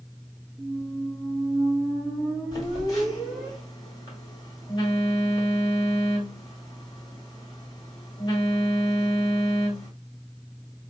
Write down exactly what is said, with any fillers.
(no speech)